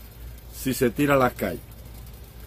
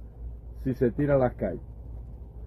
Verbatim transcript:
si se tira a las calles.